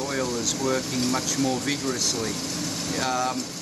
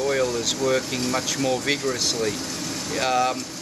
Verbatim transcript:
Oil is working much more vigorously. Um,